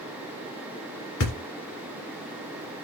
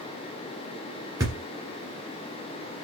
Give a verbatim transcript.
(no speech)